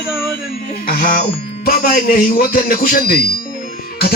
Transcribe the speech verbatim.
aha ubba baynne hiwootenne kushen de'ii